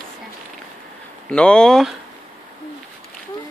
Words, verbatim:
No.